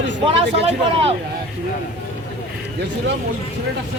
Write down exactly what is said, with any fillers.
গেছিলাম ওই ছেলেটার